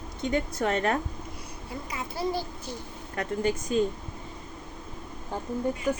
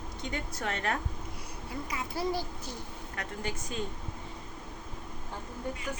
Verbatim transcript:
কি দেখছো আয়রা? আমি কার্টুন দেখছি। কার্টুন দেখছি? কার্টুন দেখতেছ?